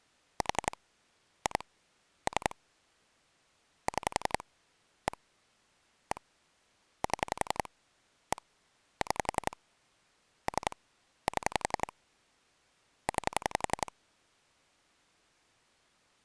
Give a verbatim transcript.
(no speech)